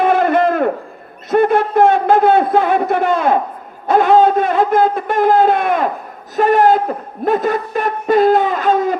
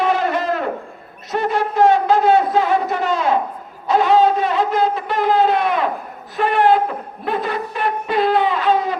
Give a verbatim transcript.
সুগন্ধ নগর সাহেব জানা আলহাজ হযরত মাওলানা সৈয়দ মুসাদ্দাদ বিল্লাহ আল